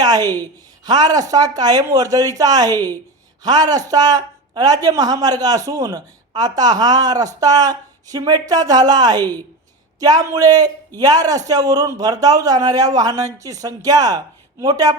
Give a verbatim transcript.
आहे, हा रस्ता कायम वर्दळीचा आहे. हा रस्ता राज्य महामार्ग असून आता हा रस्ता सिमेंटचा झाला आहे. त्यामुळे या रस्त्यावरून भरधाव जाणाऱ्या वाहनांची संख्या मोठ्या